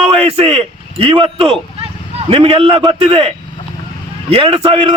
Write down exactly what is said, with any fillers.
ವಹಿಸಿ ಇವತ್ತು ನಿಮಗೆಲ್ಲ ಗೊತ್ತಿದೆ ಎರಡು ಸಾವಿರದ